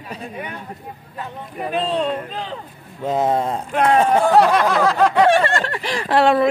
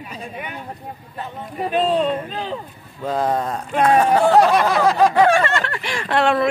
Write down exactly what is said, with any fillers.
Wah. Alhamdulillah.